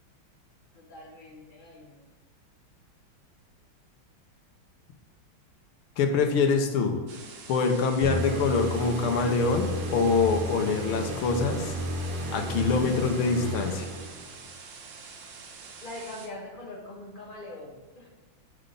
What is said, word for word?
¿Qué prefieres tú? ¿Poder cambiar de color como un camaleón o oler las cosas a kilómetros de distancia? La de cambiar de color como un camaleón.